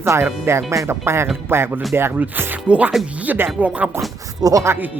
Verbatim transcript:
ใส่แดงแม่งแต่แป้งแป้งมันแดงมันว้ายเหี้ยแดงรวมคำว้าย